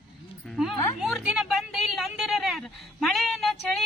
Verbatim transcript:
ಮೂರ್ ದಿನ ಬಂದು ಇಲ್ಲಿ ನೊಂದಿರೋರು ಯಾರು? ಮಳೆ ಏನೋ ಚಳಿ